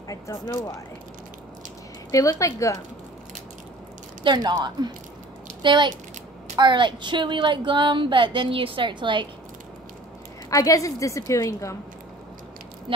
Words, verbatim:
I don't know why. They look like gum. They're not. They like are like chewy like gum, but then you start to like. I guess it's disappearing gum.